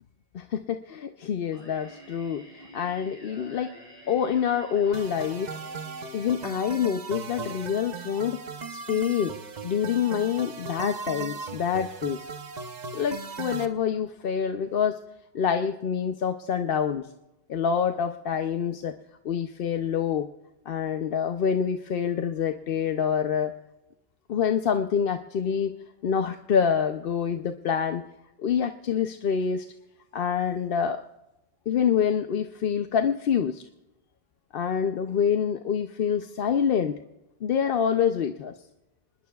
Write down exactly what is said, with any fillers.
Yes, that's true. And in like oh, in our own life, even I noticed that real friend stayed during my bad times, bad phase. Like whenever you fail, because life means ups and downs. A lot of times we fail low, and uh, when we failed, rejected, or uh, when something actually not uh, go with the plan, we actually stressed, and uh, even when we feel confused and when we feel silent, they are always with us.